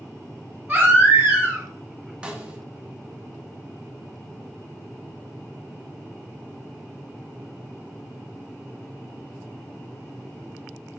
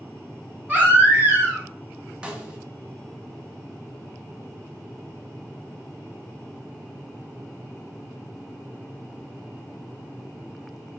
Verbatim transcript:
(no speech)